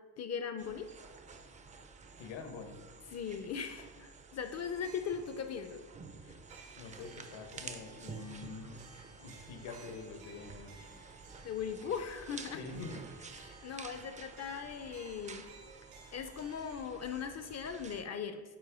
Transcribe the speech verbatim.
Tigueramboni. Tigueramboni. Sí. O sea, tú ves ese título, ¿tú qué piensas? No sé, está como un sticker de... ¿De Winnie Pooh? Sí. No, él se trata de... Es como en una sociedad donde hay héroes.